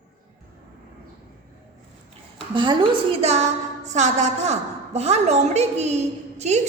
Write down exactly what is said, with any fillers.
भालू सीधा सादा था। वह लोमड़ी की चीख